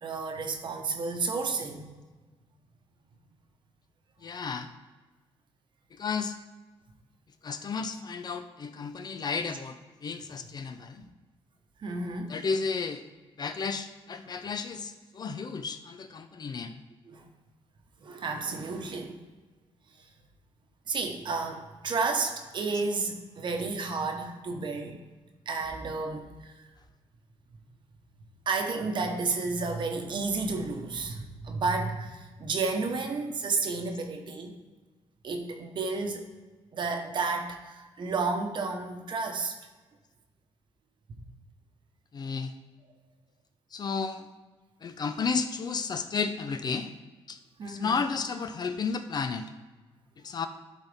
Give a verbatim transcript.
uh, responsible sourcing. Yeah, because if customers find out a company lied about being sustainable, that is a backlash. That backlash is so huge on the company name. Absolutely. See, um, trust is very hard to build, and um, I think that this is uh, very easy to lose. But genuine sustainability, it builds the, that long-term trust. Okay. So when companies choose sustainability, it's not just about helping the planet. It's